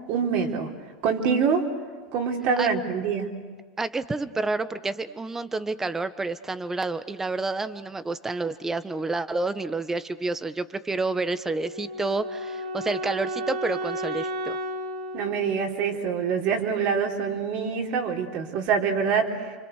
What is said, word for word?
húmedo. ¿Contigo? ¿Cómo está Ac- durante el día? Acá está súper raro porque hace un montón de calor, pero está nublado. Y la verdad a mí no me gustan los días nublados ni los días lluviosos. Yo prefiero ver el solecito, o sea, el calorcito, pero con solecito. No me digas eso, los días nublados son mis favoritos. O sea, de verdad,